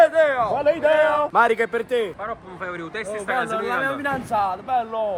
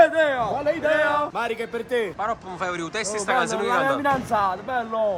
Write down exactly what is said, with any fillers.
Ma lei idea? Mari che per te. Ma non fai un test sta canzone. Non è minanzato, bello.